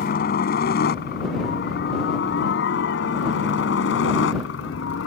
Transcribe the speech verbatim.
(no speech)